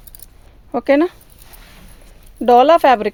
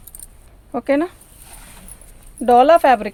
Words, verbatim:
ఓకేనా. డోలా ఫ్యాబ్రిక్